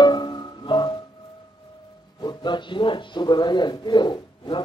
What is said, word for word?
Вот начинать, чтобы рояль пел,